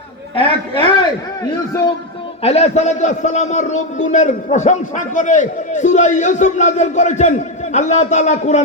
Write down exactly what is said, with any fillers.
এক এই ইউসুফ আলাইহিস সালাতু ওয়াস সালামের রূপ গুণের প্রশংসা করে সূরা ইউসুফ নাযিল করেছেন আল্লাহ তাআলা।